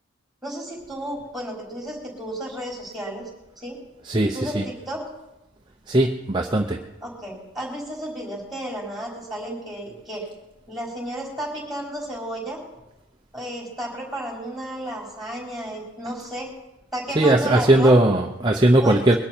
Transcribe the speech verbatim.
No sé si tú, bueno, que tú dices que tú usas redes sociales, ¿sí? Sí, ¿Tú sí, usas sí. TikTok? Sí, bastante. Ok. ¿Has visto esos videos que de la nada te salen que, que la señora está picando cebolla, eh, está preparando una lasaña, eh, no sé, está Sí, quemando ha- el arroz? haciendo, haciendo Cualquier, cualquier